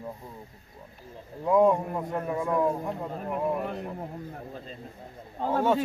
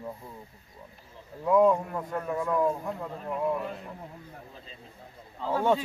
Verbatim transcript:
Allahümme salli ala Muhammed ve ala Muhammed. Allah